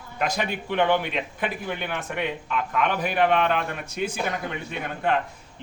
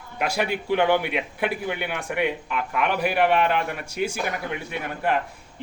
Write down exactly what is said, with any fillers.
దశ దిక్కులలో మీరు ఎక్కడికి వెళ్ళినా సరే ఆ కాలభైరవారాధన చేసి కనుక వెళితే కనుక